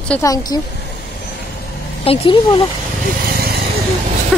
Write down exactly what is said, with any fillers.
So thank you. Thank you नहीं बोला.